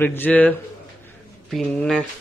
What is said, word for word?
fridge, പിന്നെ